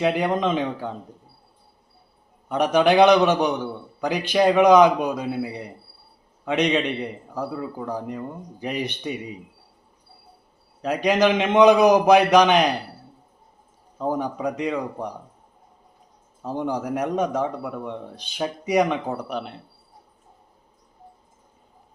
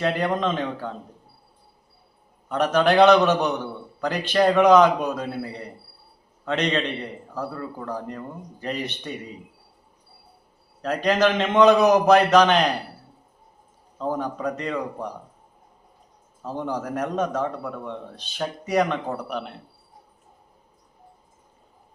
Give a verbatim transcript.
ಆಶ್ಚರ್ಯವನ್ನು ನೀವು ಕಾಣ್ತೀರಿ. ಅಡೆತಡೆಗಳು ಬರಬಹುದು, ಪರೀಕ್ಷೆಗಳು ಆಗ್ಬೋದು ನಿಮಗೆ ಅಡಿಗಡಿಗೆ, ಆದರೂ ಕೂಡ ನೀವು ಜಯಿಸ್ತೀರಿ. ಯಾಕೆಂದರೆ ನಿಮ್ಮೊಳಗೂ ಒಬ್ಬ ಇದ್ದಾನೆ, ಅವನ ಪ್ರತಿರೂಪ. ಅವನು ಅದನ್ನೆಲ್ಲ ದಾಟಿ ಬರುವ ಶಕ್ತಿಯನ್ನು ಕೊಡ್ತಾನೆ.